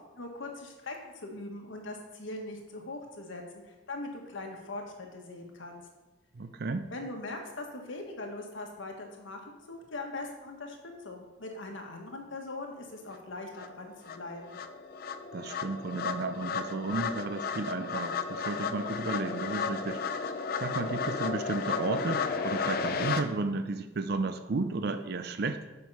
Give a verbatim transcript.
nur kurze Strecken zu üben und das Ziel nicht zu hoch zu setzen, damit du kleine Fortschritte sehen kannst. Okay. Wenn du merkst, dass du weniger Lust hast, weiterzumachen, such dir am besten Unterstützung. Mit einer anderen Person ist es oft leichter, dran zu bleiben. Das stimmt wohl, mit einer anderen Person wäre das viel einfacher. Das sollte ich mal gut überlegen, das ist richtig. Sag mal, gibt es denn bestimmte Orte oder vielleicht auch Untergründe, die sich besonders gut oder eher schlecht